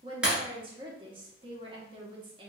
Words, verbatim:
When the parents heard this, they were at their wits' end.